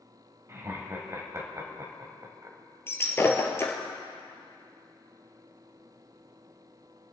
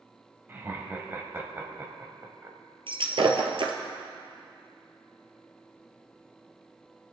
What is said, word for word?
(no speech)